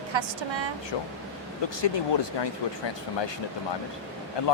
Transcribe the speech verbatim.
customer? Sure. Look, Sydney Water's going through a transformation at the moment.